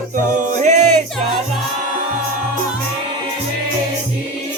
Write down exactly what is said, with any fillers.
तो हे चला